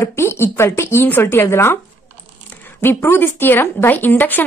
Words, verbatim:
P equal to E ன்னு சொல்லிட்டு எழுதலாம். We prove this theorem by induction